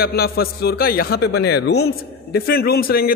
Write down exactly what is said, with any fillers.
अपना first floor का यहाँ पे बने हैं रूम्स, डिफरेंट रूम्स रहेंगे।